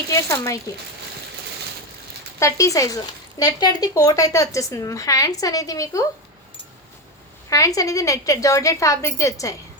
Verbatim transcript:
Eight years అమ్మాయికి thirty size. Net అనేది coat అయితే వచ్చేస్తుంది. హ్యాండ్స్ అనేది మీకు హ్యాండ్స్ అనేది నెట్ జార్జెట్ ఫ్యాబ్రిక్ది వచ్చాయి.